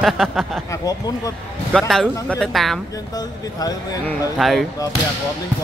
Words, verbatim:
à, hộp muốn có có tử có tới tam thử